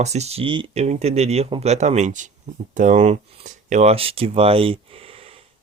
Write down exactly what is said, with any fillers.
assistir, eu entenderia completamente. Então, eu acho que vai